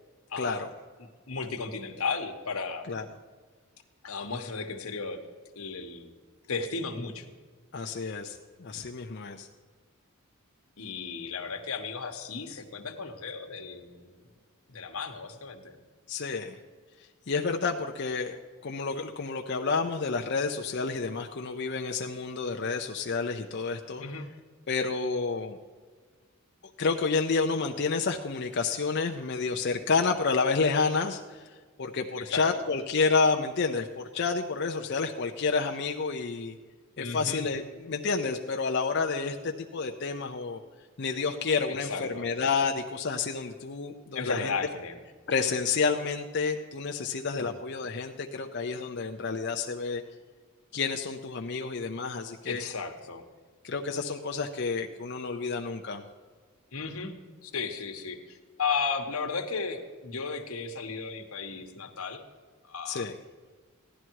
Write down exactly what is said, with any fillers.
Claro, uh, multicontinental para claro. uh, muestra de que en serio el- el- te estiman mucho. Así es, así mismo es. Y la verdad que amigos así se cuentan con los dedos del- de la mano, básicamente. Sí, y es verdad porque como lo, que- como lo que hablábamos de las redes sociales y demás, que uno vive en ese mundo de redes sociales y todo esto, Ujú. pero creo que hoy en día uno mantiene esas comunicaciones medio cercanas, pero a la vez lejanas, porque por chat Exacto. cualquiera, ¿me entiendes? Por chat y por redes sociales cualquiera es amigo y es Ujú. fácil, eh, ¿me entiendes? Pero a la hora de este tipo de temas o ni Dios quiera, una Exacto. enfermedad y cosas así donde tú, donde la gente Enfermedades también. presencialmente, tú necesitas del apoyo de gente, creo que ahí es donde en realidad se ve quiénes son tus amigos y demás, así que Exacto. creo que esas son cosas que, que uno no olvida nunca. Ujú. Sí, sí, sí. Ah, la verdad que yo de que he salido de mi país natal, Sí, ah,